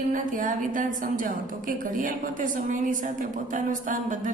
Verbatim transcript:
નથી. આ વિધાન સમજાવો તો કે ઘડિયાળ પોતે સમયની સાથે પોતાનું સ્થાન બદલ